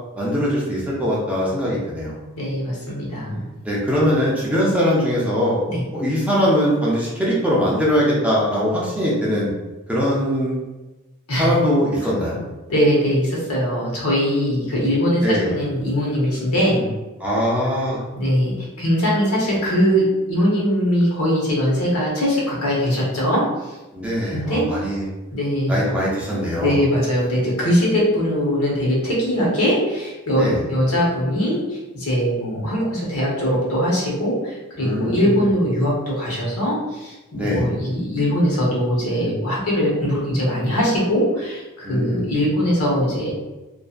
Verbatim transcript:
만들어질 수 있을 것 같다 생각이 드네요. 네 맞습니다. 네 그러면은 주변 사람 중에서 네. 어 '이 사람은 반드시 캐릭터로 만들어야겠다.'라고 확신이 드는 그런 사람도 있었나요? 네네 있었어요. 저희 그 일본에 네. 사시는 이모님이신데 아. 네 굉장히 사실 그 이모님이 거의 이제 연세가 칠십 가까이 되셨죠. 네. 아 근데 많이 네. 나이가 많이 드셨네요. 네 맞아요. 근데 이제 그 시대 분으로는 되게 특이하게 여 네. 여자분이 이제 뭐 한국에서 대학 졸업도 하시고 그리고 음. 일본으로 유학도 가셔서 뭐 네. 이 일본에서도 이제 뭐 학위를 공부를 굉장히 많이 하시고 그 음. 일본에서 이제